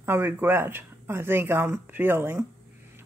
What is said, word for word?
a regret I think I'm feeling